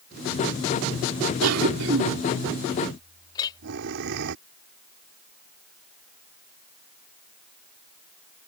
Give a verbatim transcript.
(no speech)